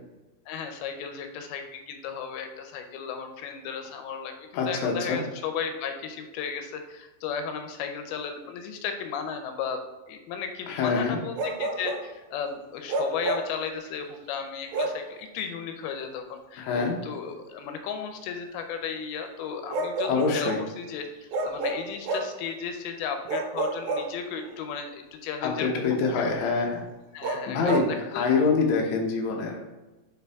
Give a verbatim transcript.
হ্যাঁ, হ্যাঁ, সাইকেল যে একটা সাইকেল কিনতে হবে, একটা সাইকেল আমার ফ্রেন্ডদের আছে, আমারও লাগবে। কিন্তু আচ্ছা, এখন দেখা আচ্ছা। গেছে সবাই বাইকে শিফট হয়ে গেছে। তো এখন আমি সাইকেল চালালে মানে জিনিসটা আরকি মানায় না বা ই মানে কি হ্যাঁ, মানায় হ্যাঁ। না বলতে কি যে আ সবাই আমি চালাইতেছে হুন্ডা, আমি একলা সাইকেল একটু ইউনিক হয়ে যায় তখন। হ্যাঁ। কিন্তু মানে কমন স্টেজে থাকাটাই ইয়া। তো আমি যতটুকু খেয়াল অবশ্যই। করছি যে আ মানে এই জিনিসটা স্টেজে, স্টেজে আপডেট হওয়ার জন্য নিজেকেও একটু মানে একটু চ্যালেঞ্জের আপডেট হইতে মুখোমুখি হয়, হইতে হয়। হ্যাঁ। হ্যাঁ, হ্যাঁ, ভাই কারণ দেখা যায় আইরনি দেখেন জীবনের।